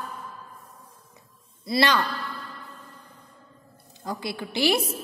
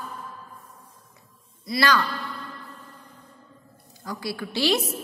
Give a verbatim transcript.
na. Okay, cuties.